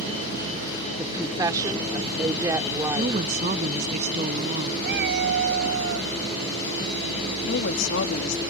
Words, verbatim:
The Confession of Odette Wiley. No one saw them as they stole along. No one saw them as they